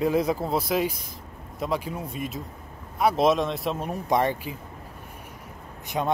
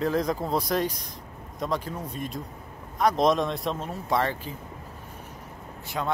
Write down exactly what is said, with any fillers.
Beleza com vocês? Estamos aqui num vídeo. Agora nós estamos num parque chamado